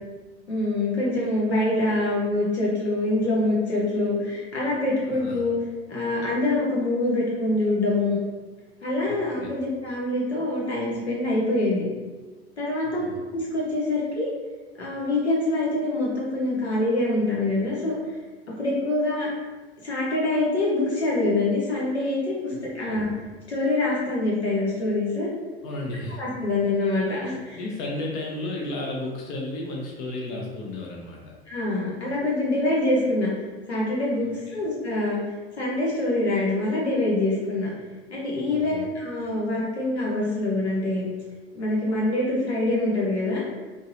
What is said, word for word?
హ్మ్. కొంచెము బయట ముచ్చట్లు, ఇంట్లో ముచ్చట్లు అలా పెట్టుకుంటూ ఆ! ఆహ్, అందరం ఒక మూవీ పెట్టుకొని జూడడము. అలా ఓకే. కొంచెం ఫ్యామిలీతో టైమ్ స్పెండ్ అయిపోయేది. తర్వాత హ్మ్. ఆఫీస్‌కొచ్చేసరికి ఆహ్, వీకెండ్స్‌లో అయితే నేను మొత్తం కొంచెం ఖాళీగే ఉంటాను గదా! సో, అప్పుడు ఎక్కువగా సాటర్‌డే అయితే బుక్స్ చదివేదాన్ని. సండే అయితే పుస్త ఆహ్, స్టోరీ రాస్తా అని జెప్పా గదా! స్టోరీస్. అవునండి. అవి రాసేదాన్ననమాట. ఈ సండే టైమ్‌లో ఇలాగ బుక్స్ చదివి మంచి స్టోరీలు రాస్తూ ఉండేవారనమాట. ఆ! అలా కొంచెం డివైడ్ జేసుకున్నా. Saturday books okay. ఆహ్, సండే స్టోరీ రాయడం అలా డివైడ్ జేసుకున్నా. అండ్ ఓహో! ఈవెన్ ఆహ్, వర్కింగ్ అవర్స్‌లో గూడా అంటే మనకి మండే టు ఫ్రైడే ఉంటది గదా!